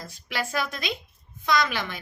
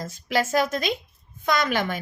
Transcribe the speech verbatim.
Plus అవుతుంది, formula minus.